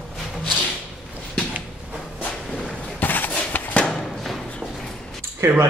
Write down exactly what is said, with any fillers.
Okay, right.